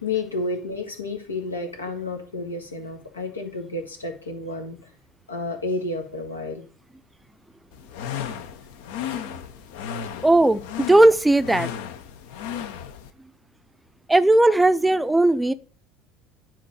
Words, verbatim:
Me too. It makes me feel like I'm not curious enough. I tend to get stuck in one uh, area for a while. Oh, don't say that. Everyone has their own way